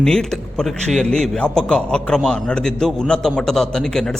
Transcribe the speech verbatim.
neat ಪರೀಕ್ಷೆಯಲ್ಲಿ ವ್ಯಾಪಕ ಅಕ್ರಮ ನಡೆದಿದ್ದು ಉನ್ನತ ಮಟ್ಟದ ತನಿಖೆ ನಡೆಸಿ